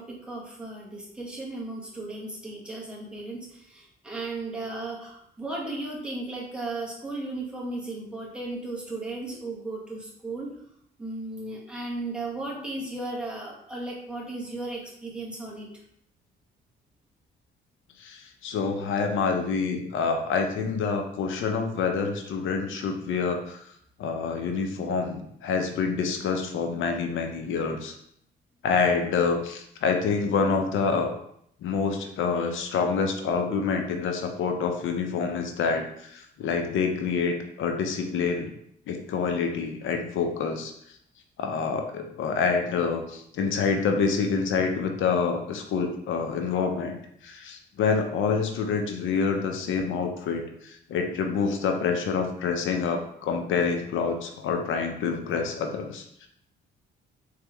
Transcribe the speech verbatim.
topic of uh, discussion among students, teachers, and parents. And uh, what do you think? Like, uh, school uniform is important to students who go to school. Mm, and uh, what is your uh, uh, like? What is your experience on it? So, hi Malvi. Uh, I think the question of whether students should wear uh, uniform has been discussed for many, many years. And uh, I think one of the most uh, strongest argument in the support of uniform is that like they create a discipline, equality, and focus. Uh, and uh, inside the basic inside with the school uh, environment where all students wear the same outfit. It removes the pressure of dressing up, comparing clothes, or trying to impress others.